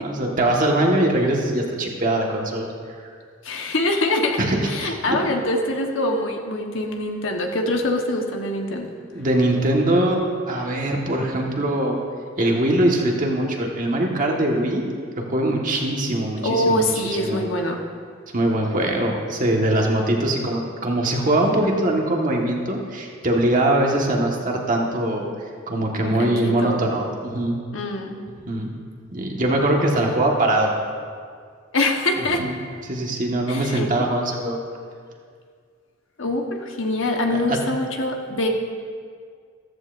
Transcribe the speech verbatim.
O sea, te vas al baño y regresas y ya está chipeada la consola. Ah, bueno, entonces tú eres como muy, muy Team Nintendo. ¿Qué otros juegos te gustan de Nintendo? De Nintendo, a ver, por ejemplo, el Wii lo disfruté mucho. El Mario Kart de Wii lo jugué muchísimo, muchísimo, Oh, sí, es muy muchísimo. bueno. Es muy buen juego. Sí, de las motitos y como, como se jugaba un poquito también con movimiento, te obligaba a veces a no estar tanto como que muy Blanquito. monótono. Ujú, Mm. ujú. Y yo me acuerdo que hasta la jugaba parado. Ujú. Sí, sí, sí, no, no me sentaba jugando ese juego. Uh, pero genial. A mí me gusta mucho de